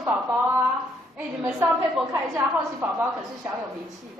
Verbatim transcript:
宝宝啊，哎，你们上 paper 看一下，好奇宝宝可是小有名气的。